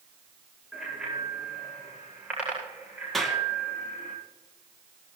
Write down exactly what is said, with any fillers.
(no speech)